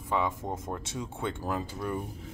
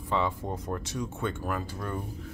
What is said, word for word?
five four four two quick run through